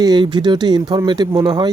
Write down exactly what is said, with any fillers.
এই ভিডিওটি ইনফরমেটিভ মনে হয়